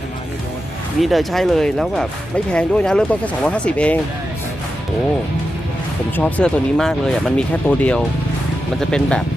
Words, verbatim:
นี่เลยใช่เลยแล้วแบบไม่แพงด้วยนะเริ่มต้นแค่สองร้อยห้าสิบเองโอ้ผมชอบเสื้อตัวนี้มากเลยอ่ะมันมีแค่ตัวเดียวมันจะเป็นแบบ